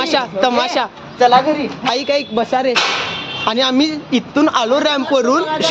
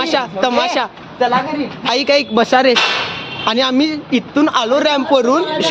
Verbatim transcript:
तमाशा तमाशा चला घरी. ऐक ऐक बसा रे. आणि आम्ही इथून आलो रॅम्प वरून.